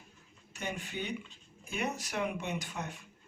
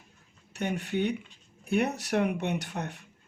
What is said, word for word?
ten feet, iyo seven point five.